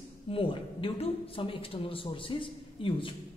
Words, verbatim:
more due to some external source is used.